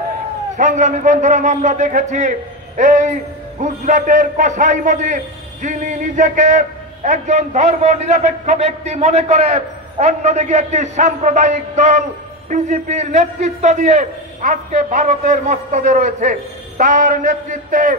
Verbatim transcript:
সংগ্রামী বন্ধুরা, আমরা দেখেছি এই গুজরাটের কসাই মজিদ, যিনি নিজেকে একজন ধর্ম নিরপেক্ষ ব্যক্তি মনে করে অন্যদিকে একটি সাম্প্রদায়িক দল বিজেপির নেতৃত্ব দিয়ে আজকে ভারতের মস্তদে রয়েছে। তার নেতৃত্বে